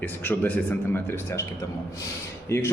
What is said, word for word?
якщо десять сантиметрів стяжки дамо. І якщо